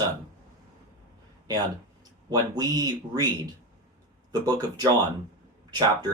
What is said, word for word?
Son. And when we read the book of John, chapter